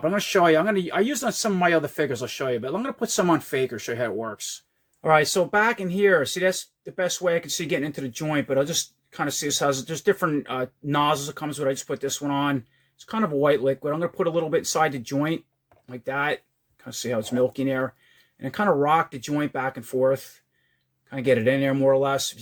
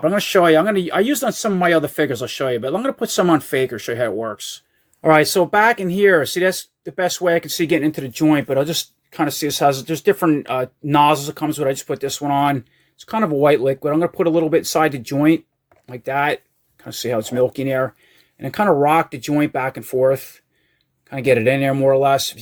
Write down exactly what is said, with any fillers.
I'm going to show you. I'm going to, I used on some of my other figures, I'll show you, but I'm going to put some on Faker, show you how it works. All right, so back in here, see, that's the best way I can see getting into the joint, but I'll just kind of see this has, there's different uh, nozzles it comes with. I just put this one on. It's kind of a white liquid. I'm going to put a little bit inside the joint like that. Kind of see how it's milky in there. And then kind of rock the joint back and forth. Kind of get it in there more or less.